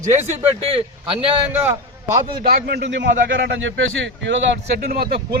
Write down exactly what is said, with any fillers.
జేసీ పెట్టి అన్యాయంగా పాత డాక్యుమెంట్ ఉంది మా దగ్గర అని చెప్పేసి ఈరోజు షెడ్డును మొత్తం